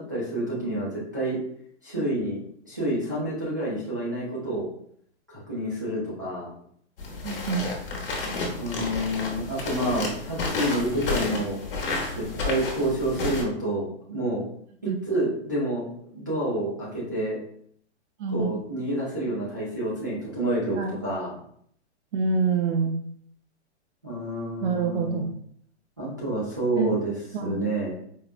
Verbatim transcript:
だったりする時には絶対周囲に周囲さんメートルぐらいに人がいないことを確認するとか、うん、あとまあタクシーに乗る部隊も絶対交渉するのと、もういつでもドアを開けてこう逃げ出せるような体制を常に整えておくとか、うん、あなるほど。あとはそうですね、